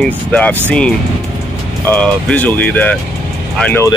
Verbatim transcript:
that I've seen uh, visually that I know that